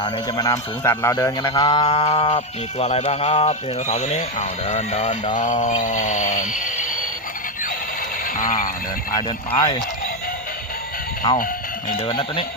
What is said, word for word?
อันนี้จะมานำฝูงสัตว์เราเดินกันนะครับมีตัวอะไรบ้างครับไดโนเสาร์ตัวนี้อ้าวเดินเดินเดินอ้าวเดินไปเดินไปเอาไม่เดินนะตัวนี้